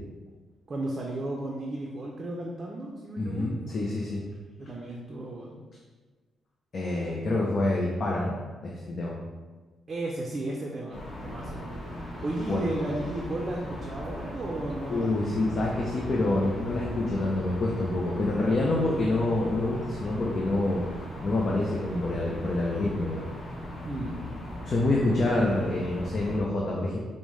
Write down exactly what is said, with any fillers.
Cuando salió con Nicki Nicole, creo, cantando, si no me equivoco. Ujú, sí, sí, sí. Que también estuvo. Eh, creo que fue Dispara, es el tema. Ese, sí, ese tema, temazo. Oye, ¿y de Bueno, la Nicki Nicole la has escuchado algo o no uy, tanto? sí, sabes que sí, pero no la escucho tanto, me cuesta un poco. Pero en realidad no porque no, no me guste, sino porque no, no me aparece como por el, por el algoritmo. Mm. Soy muy de escuchar, eh, no sé, Nuno J, por ejemplo.